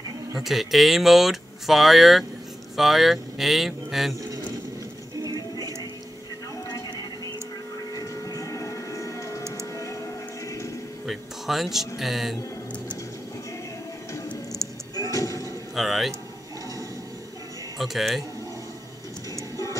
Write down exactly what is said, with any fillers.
Okay, A mode, fire, fire, aim, and... Wait, punch and... Alright. Okay.